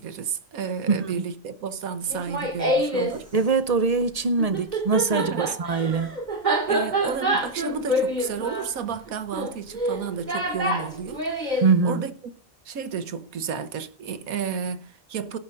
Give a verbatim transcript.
Gideriz Hı eee, hı. birlikte. Bostanlı It's sahili my görmüş anus. olur. Evet, oraya hiç inmedik. Nasıl acaba sahili? Evet, oranın akşamı da çok Brilliant güzel olur. laugh. Sabah kahvaltı için falan da çok Yeah, yoğun that's oluyor. Hı brilliant. hı. Oradaki şey de çok güzeldir. E, e, yapı